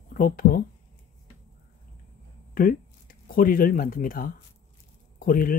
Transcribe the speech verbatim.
로프를 고리를 만듭니다. 고리를